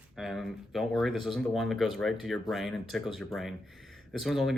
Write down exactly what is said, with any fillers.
And don't worry, this isn't the one that goes right to your brain and tickles your brain. This one's only